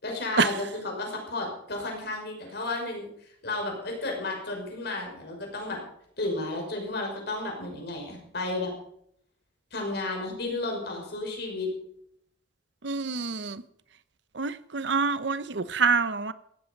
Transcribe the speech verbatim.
ก็ใช่ ก็คือเขาก็ซัปพอร์ตก็ค่อนข้างดีแต่ถ้าว่าหนึ่งเราแบบเอ้ยเกิดมาจนขึ้นมาเราก็ต้องแบบตื่นมาแล้วจนขึ้นมาเราก็ต้องแบบเหมือนยังไงอะไปแบบทำงานเนอะดิ้นรนต่อสู้ชีวิตอืมโอ้ยคุณอ้ออ้วนหิวข้าวแล้วอะ